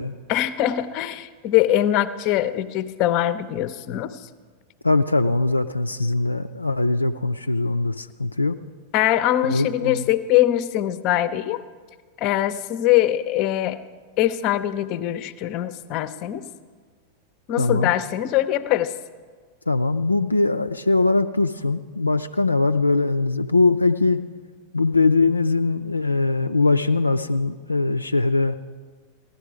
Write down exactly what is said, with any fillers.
Bir de emlakçı ücreti de var biliyorsunuz. Tabii tabii, onu zaten sizinle ayrıca konuşuruz. Onda sıkıntı yok. Eğer anlaşabilirsek, beğenirseniz daireyi, e, sizi e, ev sahibiyle de görüştürürüm isterseniz. Nasıl Tamam. derseniz öyle yaparız. Tamam. Bu bir şey olarak dursun. Başka ne var böyle elinizde? Bu peki, bu dediğinizin e, ulaşımı nasıl e, şehre?